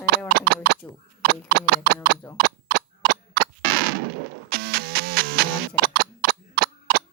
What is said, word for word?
കുറേ വട്ടം വിളിച്ചു കേൾക്കുന്നില്ല എന്നോട്.